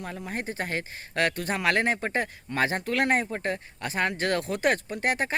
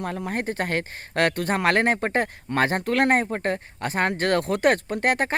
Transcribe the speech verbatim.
मला माहितीच आहेत तुझा मला नाही पट माझा तुला नाही पट असं होतंच, पण ते आता काय